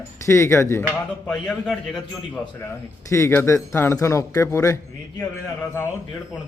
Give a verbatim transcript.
ਠੀਕ ਹੈ ਜੀ ਗਾਹਾਂ ਤੋਂ ਪਾਈਆ ਵੀ ਘਟ ਜਾਏਗਾ ਝੋਲੀ ਵਾਪਸ ਲੈ ਲਾਂਗੇ ਠੀਕ ਹੈ ਤੇ ਥਣ ਥਣ ਓਕੇ ਪੂਰੇ ਵੀਰ ਜੀ ਅਗਲੇ ਦਾ ਅਗਲਾ ਥਾਂ ਉਹ ਡੇਢ ਪੁਣ